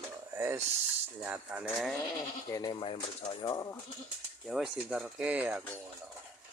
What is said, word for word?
Wes nyatane kene main percaya ya wis diterke aku ngono.